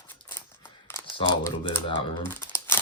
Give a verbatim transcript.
Saw a little bit of that one.